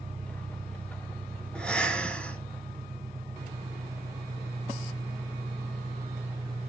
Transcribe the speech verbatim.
(no speech)